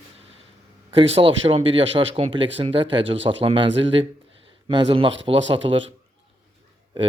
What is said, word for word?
Kristal Abşeron bir yaşayış kompleksində təcili satılan mənzildir. Mənzil nağd pula satılır.